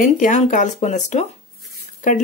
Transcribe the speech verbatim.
ಮೆಂತ್ಯ ಒಂದು ಕಾಲು ಸ್ಪೂನ್ ಅಷ್ಟು